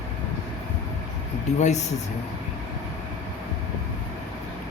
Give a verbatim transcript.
Devices है।